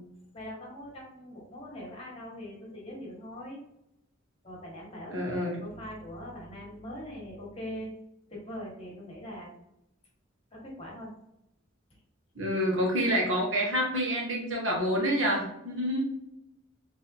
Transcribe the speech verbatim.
Vậy là có mối trong một mối quan hệ với ai đâu thì tôi sẽ giới thiệu thôi. Rồi phải đảm bảo Ờ, là ờ, profile của bạn nam mới này ok, tuyệt vời thì tôi nghĩ là có kết quả thôi. ừ, có khi lại có cái happy ending cho cả bốn đấy nhở.